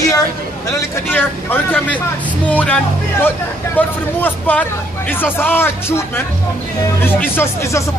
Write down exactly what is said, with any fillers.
here and a little there, and we can be smooth and but but for the most part, it's just a hard truth, man. It's, it's just it's just a